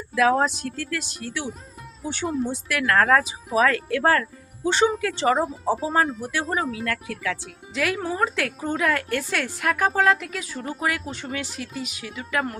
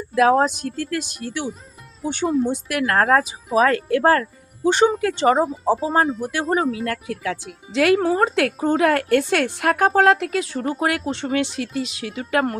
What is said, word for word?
দেওয়া স্মৃতিতে সিঁদুর, কুসুম মুছতে নারাজ হওয়ায় এবার কুসুমকে চরম অপমান হতে হলো মীনাক্ষীর কাছে। যেই মুহূর্তে ক্রুরা এসে শাঁখাপলা থেকে শুরু করে কুসুমের স্মৃতির সিঁদুরটা